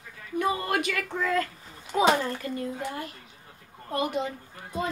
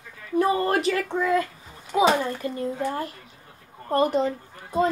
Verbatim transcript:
No, Jackery. Go on, Anchor New Guy. Well done. Go on.